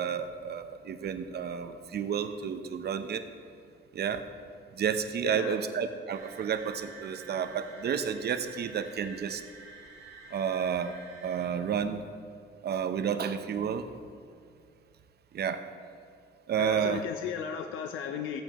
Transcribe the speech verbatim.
uh, even uh, fuel to, to run it. Yeah, jet ski. I, I, I I forgot what's the, what's the but there's a jet ski that can just uh, uh, run uh, without any fuel. Yeah. So we Uh, can see a lot of cars having a